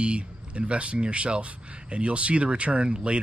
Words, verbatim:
invest in yourself, and you'll see the return later.